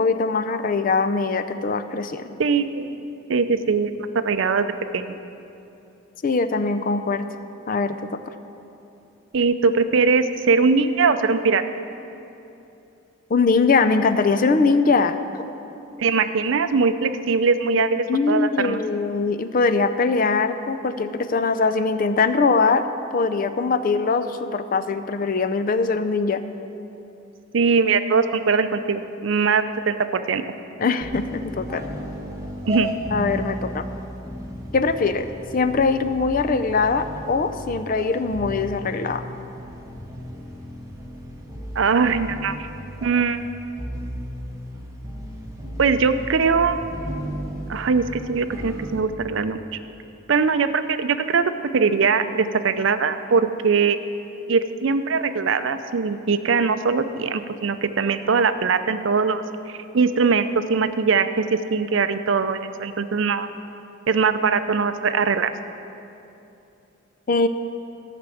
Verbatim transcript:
Un poquito más arraigado a medida que tú vas creciendo. Sí, sí, sí, sí, más arraigado desde pequeño. Sí, yo también concuerdo. A ver, te toca. ¿Y tú prefieres ser un ninja o ser un pirata? Un ninja, me encantaría ser un ninja. ¿Te imaginas? Muy flexibles, muy hábiles con todas las armas. Y, y podría pelear con cualquier persona. O sea, si me intentan robar, podría combatirlos súper fácil. Preferiría mil veces ser un ninja. Sí, mira, todos concuerdan contigo, más del setenta por ciento. Total. A ver, me toca. ¿Qué prefieres? ¿Siempre ir muy arreglada o siempre ir muy desarreglada? Ay, no, no. Mm. Pues yo creo. Ay, es que sí, hay ocasiones que sí me gusta arreglando mucho. Pero no, yo, prefiero, yo creo que preferiría desarreglada porque ir siempre arreglada significa no solo tiempo, sino que también toda la plata en todos los instrumentos y maquillajes y skincare y todo eso. Entonces no, es más barato no arreglarse. Eh,